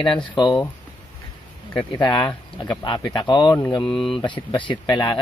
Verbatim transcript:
Finance ko kat ita agap-apit ako ng basit-basit pala